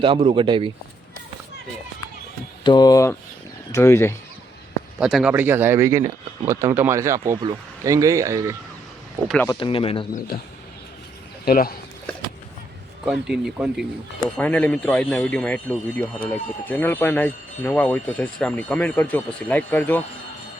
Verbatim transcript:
આબરૂ કઢાવી તો જોઈ જાય પતંગ આપણે ક્યાં સાહેબ ગઈ ને પતંગ તમારે છે આ પોપલો ક્યાં ગઈ આવી ગઈ પોપલા પતંગને મહેનત મળતા ચલો કન્ટિન્યુ કન્ટિન્યુ તો ફાઇનલી મિત્રો આજના વિડીયોમાં એટલું વિડીયો સારો લાગ્યો તો ચેનલ પર નવા હોય તો સબસ્ક્રાઇબની કમેન્ટ કરજો પછી લાઇક કરજો